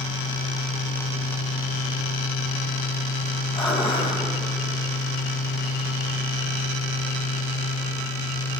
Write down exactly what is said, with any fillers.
(no speech)